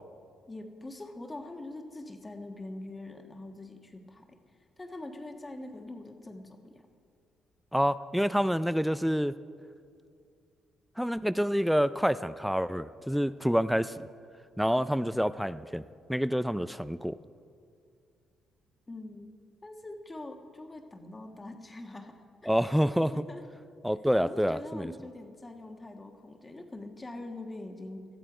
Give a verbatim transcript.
也不是活动，他们就是自己在那边约人，然后自己去拍，但他们就会在那个路的正中央。哦，因为他们那个就是，他们那个就是一个快闪 cover， 就是突然开始，然后他们就是要拍影片，那个就是他们的成果。嗯，但是就就会挡到大家。哦，哦，对啊，对啊，是没错。有点占用太多空间，就可能假日那边已经